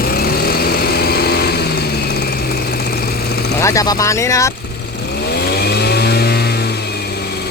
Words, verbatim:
มันก็จะประมาณนี้นะครับ